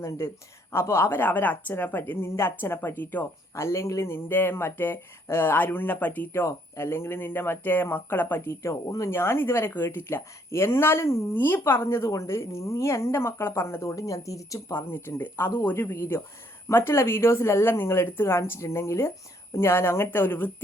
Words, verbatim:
ണ്ട് അപ്പോൾ അവർ അവരച്ഛനെ പറ്റി നിൻ്റെ അച്ഛനെ പറ്റിയിട്ടോ അല്ലെങ്കിൽ നിൻ്റെ മറ്റേ അരുണിനെ പറ്റിയിട്ടോ അല്ലെങ്കിൽ നിൻ്റെ മറ്റേ മക്കളെ പറ്റിയിട്ടോ ഒന്നും ഞാൻ ഇതുവരെ കേട്ടിട്ടില്ല. എന്നാലും നീ പറഞ്ഞതുകൊണ്ട് നീ എൻ്റെ മക്കളെ പറഞ്ഞതുകൊണ്ട് ഞാൻ തിരിച്ചും പറഞ്ഞിട്ടുണ്ട്. അത് ഒരു വീഡിയോ. മറ്റുള്ള വീഡിയോസിലെല്ലാം നിങ്ങൾ എടുത്തു കാണിച്ചിട്ടുണ്ടെങ്കിൽ ഞാൻ അങ്ങനത്തെ ഒരു വൃത്തി